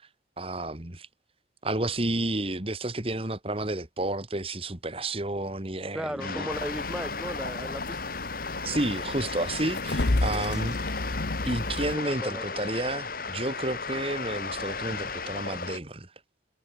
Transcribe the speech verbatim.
Am, Algo así de estas que tienen una trama de deportes y superación y él. Claro, como la de Big Mike, ¿no? La, la pista. Sí, justo así. Am, ¿Y quién me Muy buena esa. interpretaría? Yo creo que me gustaría que me interpretara Matt Damon.